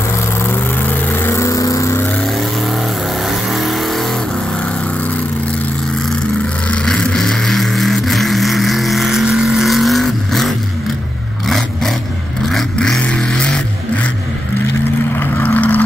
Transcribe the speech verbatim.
(no speech)